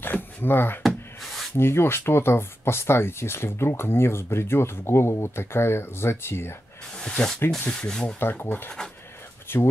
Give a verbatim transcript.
на нее что-то поставить, если вдруг мне взбредет в голову такая затея. Хотя, в принципе, ну так вот